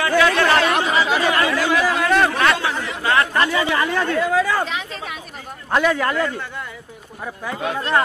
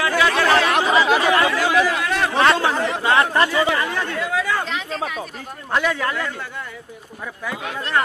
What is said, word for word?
रास्ता